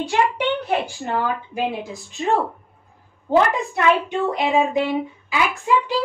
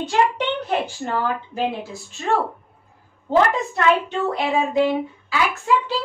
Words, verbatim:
rejecting H naught when it is true. What is type two error then? Accepting